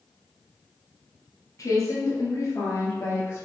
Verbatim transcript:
Cases and refined by